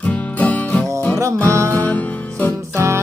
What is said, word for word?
กับทรมานสงสาร